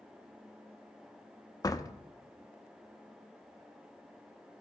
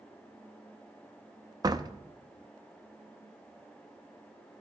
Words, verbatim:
(no speech)